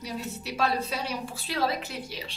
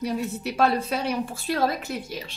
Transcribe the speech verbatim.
Bien, n'hésitez pas à le faire et on poursuit avec les vierges.